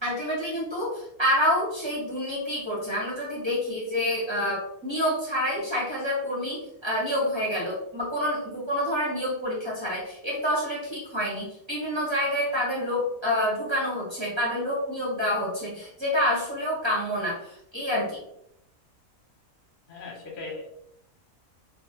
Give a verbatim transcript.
Ultimately কিন্তু তারাও সেই দুর্নীতি করছে। আমরা যদি দেখি যে নিয়োগ ছাড়াই ষাট হাজার কর্মী নিয়োগ হয়ে গেল বা কোনো কোনো ধরনের নিয়োগ পরীক্ষা ছাড়াই, এটা তো আসলে ঠিক হয়নি। বিভিন্ন জায়গায় তাদের লোক ঢুকানো হচ্ছে, তাদের লোক নিয়োগ দেওয়া হচ্ছে, যেটা আসলেও কাম্য না। এই আর কি। হ্যাঁ সেটাই।